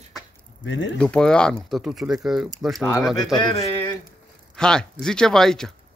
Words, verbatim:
Bine? După anul, tătuțule, că nu știu. La revedere! Hai, zi ceva aici.